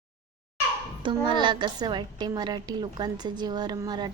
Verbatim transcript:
तुम्हाला कसं वाटते मराठी लोकांचं जेव्हा मराठी